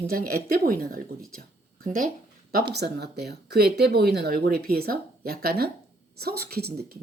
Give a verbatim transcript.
굉장히 앳돼 보이는 얼굴이죠. 근데 마법사는 어때요? 그 앳돼 보이는 얼굴에 비해서 약간은 성숙해진 느낌.